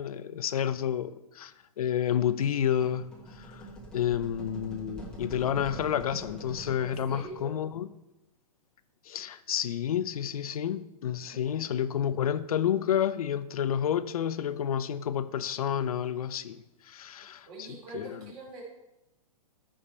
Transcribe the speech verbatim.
cerdo, eh, embutidos, em, y te lo van a dejar a la casa, entonces era más cómodo. Sí, sí, sí, sí. Sí, salió como cuarenta lucas y entre los ocho salió como cinco por persona o algo así. Oye, ¿y Así que... cuántos kilos de